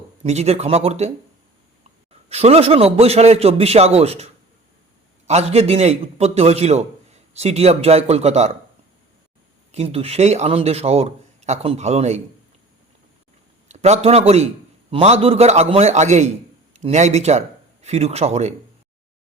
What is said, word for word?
নিজেদের ক্ষমা করতে। ষোলোশো নব্বই সালের চব্বিশে আগস্ট আজকের দিনেই উৎপত্তি হয়েছিল সিটি অফ জয় কলকাতার, কিন্তু সেই আনন্দের শহর এখন ভালো নেই। প্রার্থনা করি মা দুর্গার আগমনের আগেই ন্যায় বিচার ফিরুক শহরে।